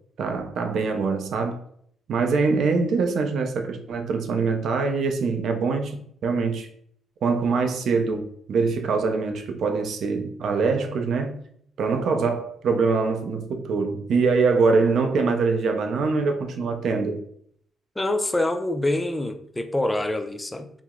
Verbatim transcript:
tá, tá bem agora, sabe? Mas é, é interessante nessa questão da introdução alimentar e, assim, é bom a gente realmente, quanto mais cedo verificar os alimentos que podem ser alérgicos, né? Para não causar problema lá no, no futuro. E aí agora ele não tem mais alergia à banana ou ainda continua tendo? Não, foi algo bem temporário ali, sabe?